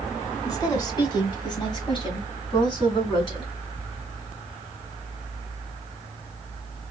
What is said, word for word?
Instead of speaking to his next question, Bolsover gloated.